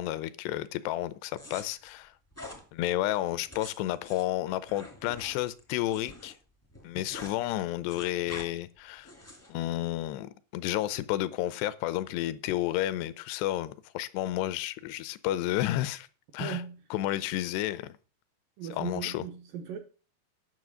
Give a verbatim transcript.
avec euh, tes parents, donc ça passe. Mais ouais, on- je pense qu'on apprend, on apprend plein de choses théoriques, mais souvent on devrait, on- déjà on sait pas de quoi en faire. Par exemple, les théorèmes et tout ça. euh, Franchement, moi, je, je sais pas de Ouais, comment l'utiliser. bah C'est ça, vraiment ça, chaud. ça peut.